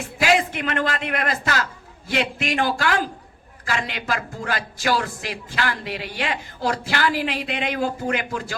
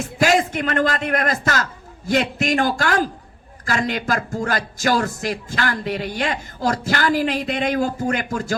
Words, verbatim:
इस देश की मनुवादी व्यवस्था ये तीनों काम करने पर पूरा जोर से ध्यान दे रही है, और ध्यान ही नहीं दे रही, वो पूरे पुरजोर